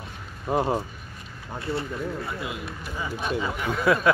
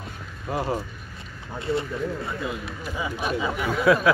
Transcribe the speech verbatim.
हाँ हाँ आके बंद करें।